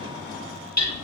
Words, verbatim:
(no speech)